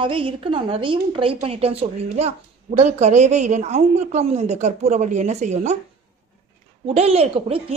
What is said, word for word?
அவே இருக்குது, நான் நிறையவும் ட்ரை பண்ணிட்டேன்னு சொல்கிறீங்க இல்லையா, உடல் கரையவே இல்லைன்னு, அவங்களுக்குலாம் வந்து இந்த கற்பூரவள்ளி என்ன செய்யும்னா உடலில் இருக்கக்கூடிய